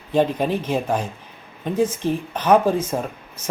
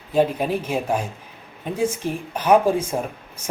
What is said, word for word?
या ठिकाणी घेत आहेत. म्हणजेच की हा परिसर